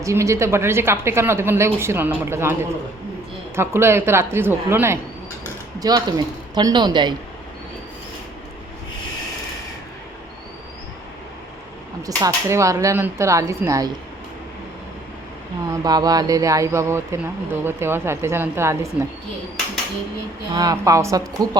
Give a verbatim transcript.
जी म्हणजे तर बटाट्याचे कापटे करणार होते पण लय उशीर होणार म्हटलं जाऊन देत थकलो आहे तर रात्री झोपलो नाही जेव्हा तुम्ही थंड होऊन द्या आई आमचे सासरे वारल्यानंतर आलीच नाही आई हां बाबा आलेले आई बाबा होते ना दोघं तेव्हाच आले त्याच्यानंतर आलीच नाही हां पावसात खूप